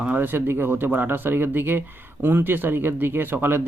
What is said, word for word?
বাংলাদেশের দিকে হতে পারে আঠাশ তারিখের দিকে, উনত্রিশ তারিখের দিকে সকালের